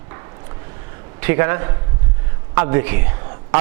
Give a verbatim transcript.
ठीक है ना। अब देखिए